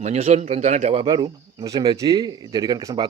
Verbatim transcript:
menyusun rencana dakwah baru musim haji, jadikan kesempatan